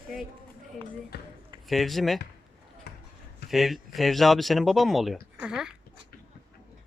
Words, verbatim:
Şey, Fevzi. Fevzi mi? Fev, Fevzi abi senin baban mı oluyor? Aha.